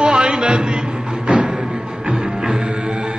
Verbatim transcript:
عندي